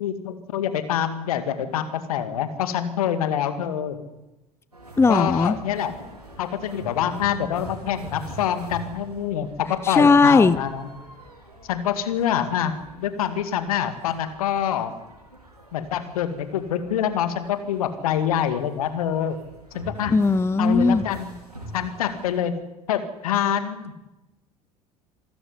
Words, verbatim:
คือเธอเธออย่าไปตามอย่าอย่าไปตามกระแสเพราะฉันเคยมาแล้วเธอหรอก็เนี่ยแหละเขาก็จะมีแบบว่าห้าเดี๋ยวเรามาแข่งนับซองกันให้เนี่ยเขาก็ปล่อยใช่ข่าวมาฉันก็เชื่ออ่ะด้วยความที่ฉันน่ะตอนนั้นก็เหมือนกับเกิดในกลุ่มเพื่อนๆเนาะฉันก็ฟีลแบบใจใหญ่อะไรอย่างเงี้ยเธอฉันก็อ่ะอืเอาเลยแล้วมกันฉันจัดไปเลยหกพัน